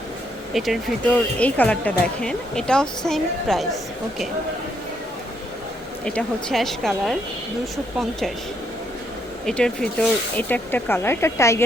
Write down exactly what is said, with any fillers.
এটার ভিতর এই কালারটা দেখেন, এটাও সেম প্রাইস। ওকে, এটা হচ্ছে অ্যাশ কালার, দুশো পঞ্চাশ। এটার ভিতর এটা একটা কালার, এটা টাইগার